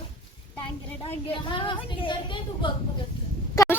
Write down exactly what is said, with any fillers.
डांगरे डांगरे करके तू बघ बघ